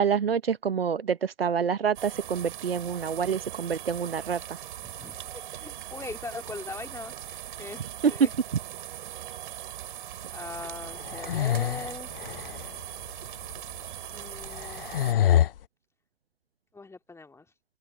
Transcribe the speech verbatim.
A las noches, como detestaba las ratas, se convertía en un nahual y se convertía en una rata. Un examen con la vaina. Este... ah, ¿cómo le ponemos?